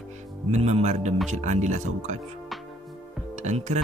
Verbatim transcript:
ምን መማር እንደምችል አንዴ ላሳውቃችሁ ጠንክረ